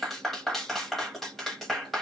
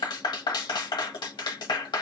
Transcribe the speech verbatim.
(no speech)